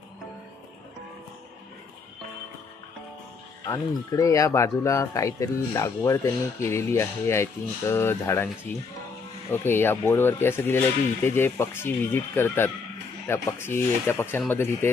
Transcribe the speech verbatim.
आणि इकडे या बाजूला काहीतरी लागवड त्यांनी केलेली आहे आय थिंक झाडांची. ओके, या बोर्डवरती असं दिलेलं आहे की इथे जे पक्षी विजिट करतात त्या पक्षी त्या पक्ष्यांबद्दल इथे